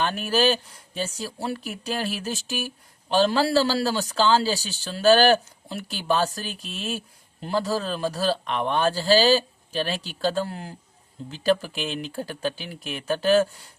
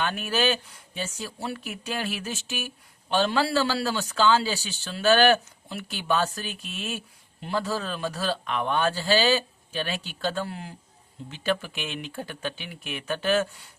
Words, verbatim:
रानी रे जैसी उनकी टेढ़ी दृष्टि और मंद मंद मुस्कान जैसी सुंदर उनकी बांसुरी की मधुर मधुर आवाज है। कह रहे कि कदम बिटप के निकट तटिन के तट